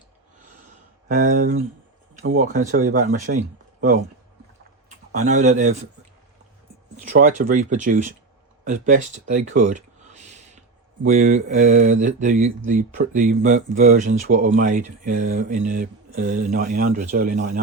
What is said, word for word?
Um, and what can I tell you about the machine? Well, I know that they've tried to reproduce as best they could with uh, the, the the the versions what were made uh, in the uh, nineteen hundreds, early nineteen hundreds.